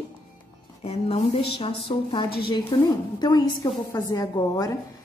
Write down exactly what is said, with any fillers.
é não deixar soltar de jeito nenhum. Então, é isso que eu vou fazer agora.